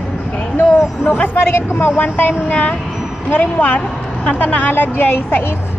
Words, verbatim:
Okay. No, no kas parigan ko ma one time nga nga rimwar kanta na ala jay sa is